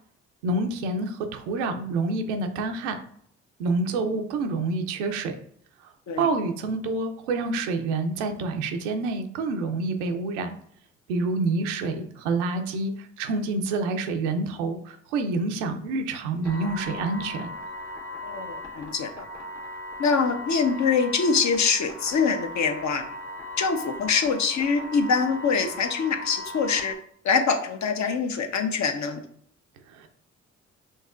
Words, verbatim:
农田和土壤容易变得干旱，农作物更容易缺水。对。暴雨增多会让水源在短时间内更容易被污染，比如泥水和垃圾冲进自来水源头，会影响日常饮用水安全。哦，了解了。那面对这些水资源的变化，政府和社区一般会采取哪些措施来保证大家用水安全呢？